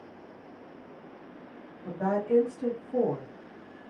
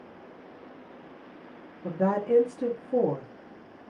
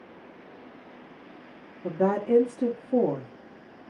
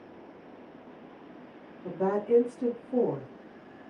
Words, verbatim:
From that instant forth,